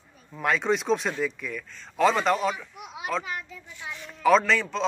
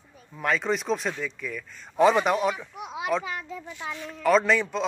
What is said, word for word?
Microscope से देख के। और बताओ और और, और नहीं